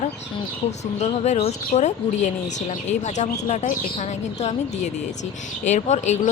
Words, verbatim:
খুব সুন্দরভাবে রোস্ট করে গুঁড়িয়ে নিয়েছিলাম। এই ভাজা মশলাটাই এখানে কিন্তু আমি দিয়ে দিয়েছি। এরপর এগুলো